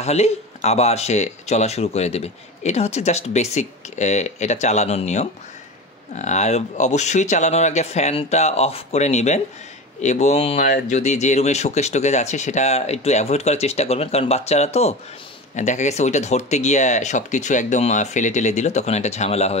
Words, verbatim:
তাহলেই আবার সে চলা শুরু করে দেবে। এটা হচ্ছে জাস্ট বেসিক এটা চালানোর নিয়ম। আর অবশ্যই চালানোর আগে ফ্যানটা অফ করে নেবেন এবং যদি যে রুমে শোকেস টোকেস আছে সেটা একটু অ্যাভয়েড করার চেষ্টা করবেন, কারণ বাচ্চারা তো দেখা গেছে ওইটা ধরতে গিয়ে সব কিছু একদম ফেলে টেলে দিল, তখন একটা ঝামেলা হয়।